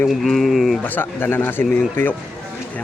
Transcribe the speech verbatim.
Yung basa, dananasin mo yung tuyo.